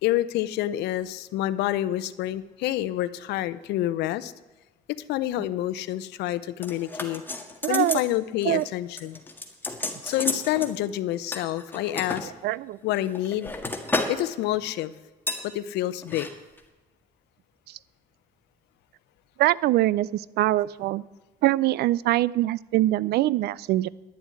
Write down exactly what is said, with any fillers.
Irritation is my body whispering, hey, we're tired, can we rest? It's funny how emotions try to communicate when you finally pay attention. So instead of judging myself, I ask what I need. It's a small shift, but it feels big. That awareness is powerful. For me, anxiety has been the main messenger.